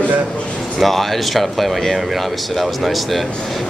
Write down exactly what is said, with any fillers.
No, I just try to play my game. I mean, obviously that was nice to